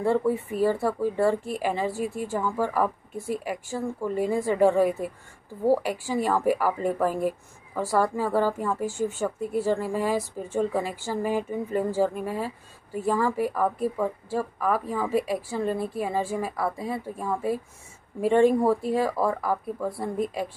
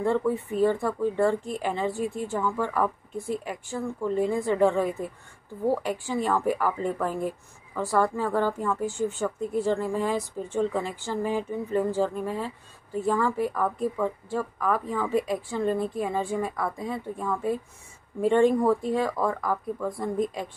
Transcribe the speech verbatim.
अंदर कोई फियर था, कोई डर की एनर्जी थी, जहाँ पर आप किसी एक्शन को लेने से डर रहे थे, तो वो एक्शन यहाँ पे आप ले पाएंगे। और साथ में अगर आप यहाँ पे शिव शक्ति की जर्नी में है, स्पिरिचुअल कनेक्शन में है, ट्विन फ्लेम जर्नी में है, तो यहाँ पे आपके पर जब आप यहाँ पे एक्शन लेने की एनर्जी में आते हैं तो यहाँ पे मिररिंग होती है और आपके पर्सन भी एक्शन